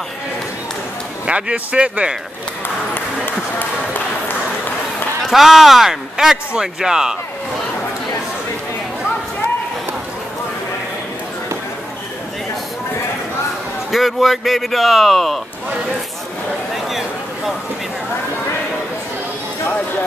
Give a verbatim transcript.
Now just sit there. Time! Excellent job. Good work, baby doll. Thank you.